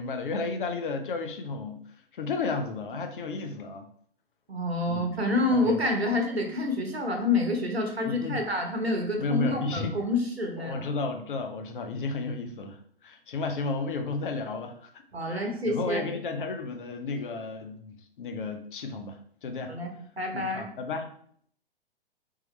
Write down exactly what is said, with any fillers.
明白了，原来意大利的教育系统是这个样子的，还挺有意思的啊。哦，嗯反正我，OK，感觉还是得看学校吧，它每个学校差距太嗯，大，它没有一个没有没有，通用的已经公式那样。我我知道我知道我知道，已经很有意思了。行吧行吧，我们有空再聊吧。好嘞，谢有空我也给你谢。讲讲日本的那个那个系统吧。就这样，好嘞，拜嗯，好，拜。拜拜。